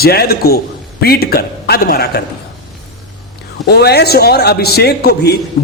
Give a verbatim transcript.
जैद को पीटकर अधमरा कर दिया। ओवैस और अभिषेक को भी